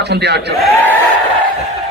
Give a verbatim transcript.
দেওয়ার জন্য।